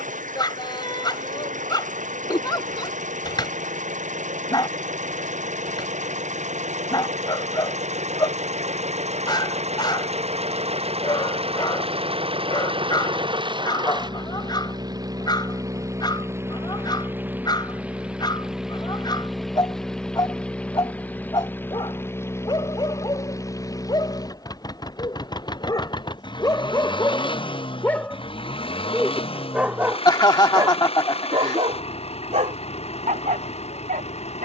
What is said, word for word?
(no speech)